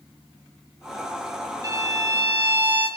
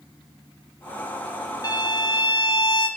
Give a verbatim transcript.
(no speech)